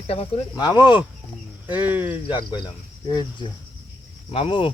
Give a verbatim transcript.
মামু এই যাক গইলাম এই যে মামু